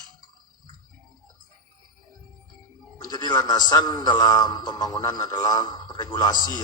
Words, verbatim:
Menjadi landasan dalam pembangunan adalah regulasi